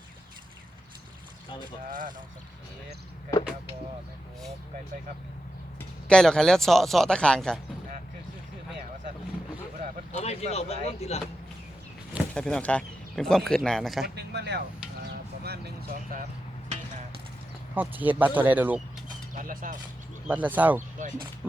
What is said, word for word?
เอาเลยครับน้องสกีไก่กระบอกไม่ครบไก่ไปครับไก่เราคันแล้วเสาะเสาะตะคางค่ะคือคือคือไม่อยากว่าสั่นเอาไม่พี่น้องเพิ่มทีละใช่พี่น้องค่ะเป็นความคืดหนานะคะหนึ่งมาแล้วประมาณหนึ่งสองสามเขาเฮ็ดบัตรตัวใดเด้อลูกบัตรละเศร้าบัตรละเศร้า